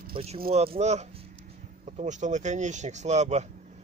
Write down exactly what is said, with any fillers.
Почему одна? Потому что наконечник слабо